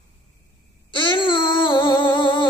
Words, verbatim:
إن